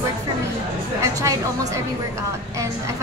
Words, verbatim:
Work for me. I've tried almost every workout and I